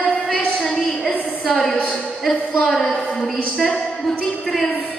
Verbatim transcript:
Fecha ali acessórios, a Flora Florista, Boutique treze.